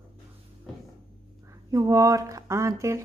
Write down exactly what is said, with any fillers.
You work until